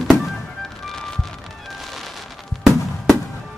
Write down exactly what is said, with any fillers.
(no speech)